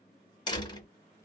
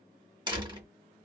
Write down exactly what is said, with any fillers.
(no speech)